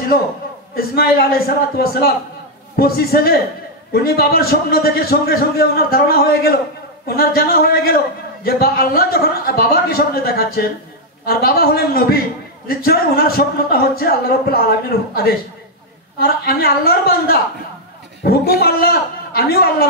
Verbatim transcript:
ছিল ইসমাঈল আলাইহিস সালাতু ওয়াস সালাম কচি ছেলে, উনি বাবার স্বপ্ন দেখে সঙ্গে সঙ্গে ওনার ধারণা হয়ে গেল, ওনার জানা হয়ে গেল যে আল্লাহ যখন বাবাকে স্বপ্নে দেখাচ্ছেন আর বাবা হলেন নবী, নিশ্চয়ই ওনার স্বপ্নটা হচ্ছে আল্লাহ রাব্বুল আলামিনের আদেশ। আর আমি আল্লাহর বান্দা, হুকুম আল্লাহ, আমিও আল্লাহ